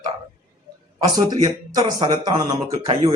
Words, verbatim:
വാസ്തവത്തിൽ എത്ര സ്ഥലത്താണ് നമുക്ക് കൈ